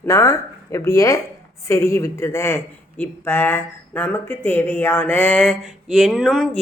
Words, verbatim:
நான் எப்படியே செருகி விட்டுருதேன். இப்போ நமக்கு தேவையான எண்ணும்